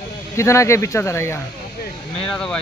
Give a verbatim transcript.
कितना के बेचा रहेगा? मेरा तो भाई